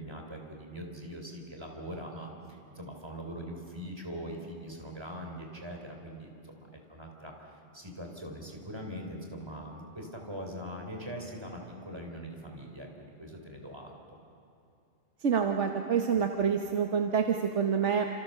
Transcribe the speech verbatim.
Ecco, di mio zio sì che lavora, ma insomma fa un lavoro di ufficio, i figli sono grandi, eccetera, quindi insomma è un'altra situazione. Sicuramente insomma questa cosa necessita una piccola riunione di famiglia, e quindi questo te ne do atto. Sì, no, ma guarda, poi son d'accordissimo con te che secondo me